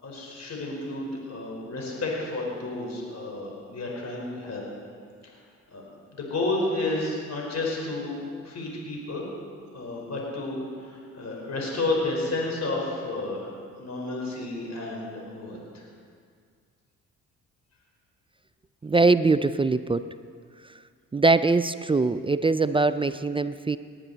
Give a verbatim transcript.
uh, should include uh, respect for those uh, we are trying to help. Uh, the goal is not just to feed people, uh, but to uh, restore their sense of uh, normalcy and worth. Very beautifully put. That is true. It is about making them feel